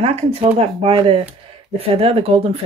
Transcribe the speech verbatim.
And I can tell that by the, the feather, the golden feather.